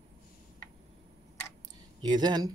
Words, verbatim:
You then